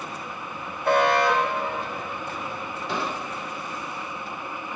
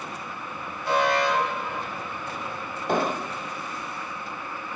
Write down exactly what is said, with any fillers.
(no speech)